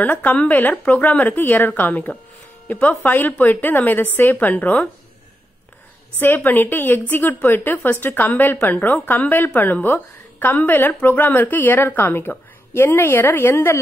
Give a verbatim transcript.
Compiler ப்ரோக்ராமருக்கு error காமிக்கும். இப்போ file போயிட்டு நம்ம இதை சேவ் பண்றோம். சேவ் பண்ணிட்டு எக்ஸிக்யூட் போயிட்டு ஃபர்ஸ்ட் கம்பைல் பண்றோம். கம்பைல் பண்ணும்போது கம்பைலர் ப்ரோக்ராமருக்கு எரர் காமிக்கும். என்ன எரர், எந்த